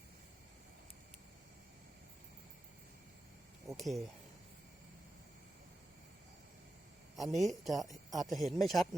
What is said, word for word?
โอเคอันนี้จะอาจจะเห็นไม่ชัด